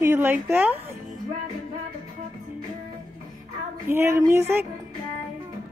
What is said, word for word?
You like that? You hear the music?